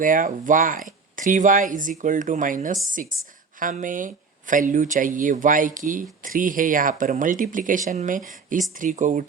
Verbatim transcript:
गया y, three Y is equal to minus six. हमें value चाहिए y की, थ्री है यहाँ पर मल्टीप्लिकेशन में, इस थ्री को